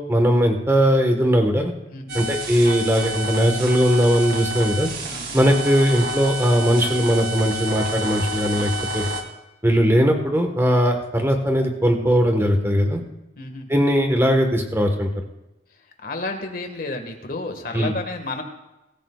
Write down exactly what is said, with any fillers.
మనం ఎంత ఇదున్నా గూడా హ్మ్. అంటే ఇలాగ ఎంత నేచురల్‌గా ఉందామని జూసినా గూడా మనకు ఇంట్లో ఆహ్, మనుషులు మనతో మంచిగా మాట్లాడే మనుషులు గాని, లేకపోతే వీళ్ళు లేనప్పుడు ఆహ్, సరళత అనేది కోల్పోవడం జరుగుతది గదా! హుహు. దీన్ని ఇలాగే తీసుకురావచ్చంటారు. అలాంటిదేం లేదండి. ఇప్పుడు సరళత హ్మ్. అనేది మనం